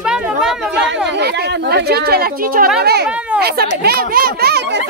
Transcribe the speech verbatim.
Vamos, vamos, vamos. La chicha, la chicha otra vez. Esa, ven, ven, ven.